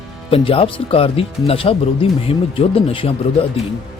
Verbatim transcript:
ਪੰਜਾਬ ਸਰਕਾਰ ਦੀ ਨਸ਼ਾ ਵਿਰੋਧੀ ਮੁਹਿੰਮ ਯੁੱਧ ਨਸ਼ਿਆਂ ਵਿਰੁੱਧ ਅਧੀਨ